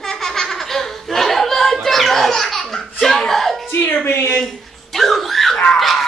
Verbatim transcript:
Cheater being.